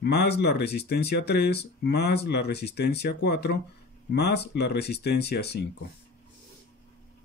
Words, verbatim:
más la resistencia tres, más la resistencia cuatro, más la resistencia cinco.